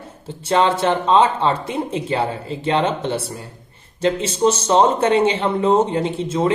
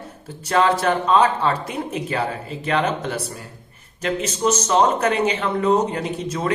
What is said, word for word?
तो चार चार आठ, आठ तीन ग्यारह, ग्यारह प्लस में। जब इसको सॉल्व करेंगे हम लोग यानी कि जोड़े